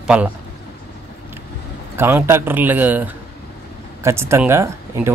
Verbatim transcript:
పల్ల కాంట్రాక్టర్లు ఖచ్చితంగా ఇంటి